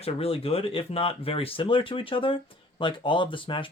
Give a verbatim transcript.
are really good, if not very similar to each other. Like, all of the Smash